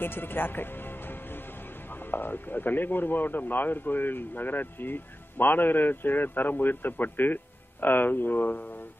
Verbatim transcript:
ஏற்றிருக்கிறார்கள். கன்னியாகுமரி மாவட்டம் நாகர்கோவில் நகராட்சி மாநகராட்சியாக தரம் உயர்த்தப்பட்டு